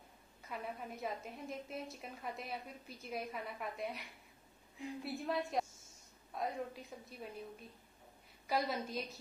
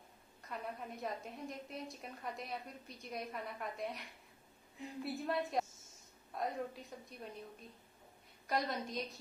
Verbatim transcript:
खाना खाने जाते हैं, देखते हैं चिकन खाते हैं या फिर पीजी का ही खाना खाते हैं। पीजी में आज क्या, आज रोटी सब्जी बनी होगी, कल बनती है